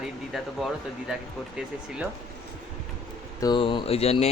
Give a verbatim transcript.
দিদা তো বড়, তো দিদাকে করতে এসেছিল, তো ওই জন্যে